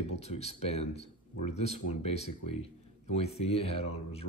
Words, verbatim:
able to expand, where this one basically, the only thing it had on was